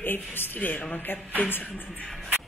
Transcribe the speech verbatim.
Even studeren, want ik heb dinsdag een tentamen.